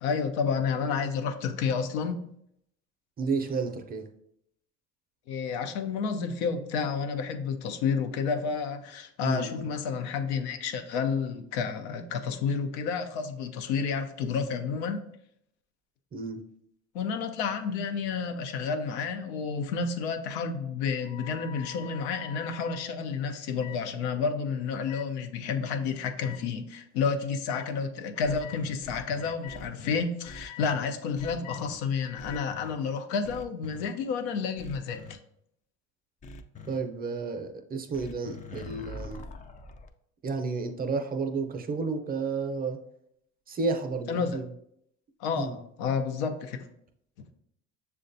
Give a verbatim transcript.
ايوه طبعا، يعني انا عايز اروح تركيا اصلا. دي اشمعنى تركيا؟ إيه، عشان منظم فيها وبتاع، وانا بحب التصوير وكده، فاشوف امم. مثلا حد هناك شغال ك... كتصوير وكده، خاص بالتصوير يعني فوتوغرافي عموما، امم. وان انا اطلع عنده يعني ابقى شغال معاه، وفي نفس الوقت احاول ب... بجانب الشغل معاه ان انا احاول اشتغل لنفسي برضه، عشان انا برضه من النوع اللي هو مش بيحب حد يتحكم فيه، اللي هو تيجي الساعه كده وت... كذا وتمشي الساعه كذا ومش عارف ايه. لا، انا عايز كل حاجه تبقى خاصه بيا، انا انا انا اللي اروح كذا وبمزاجي، وانا اللي اجي بمزاجي. طيب، آه، اسمه ايه ده ال... يعني انت رايحة برضو كشغل وكسياحة برضو. انا ز- اه اه بالظبط كده.